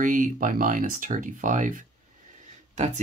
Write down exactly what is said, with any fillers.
three by minus thirty-five. That's